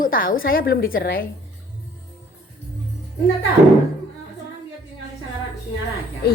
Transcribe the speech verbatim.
Tahu saya belum dicerai. Enggak tahu. Soalnya dia tinggal di Singaraja.